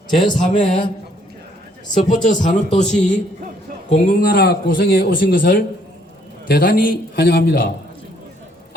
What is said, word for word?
제삼 회 스포츠 산업도시 공동나라 구성에 오신 것을 대단히 환영합니다.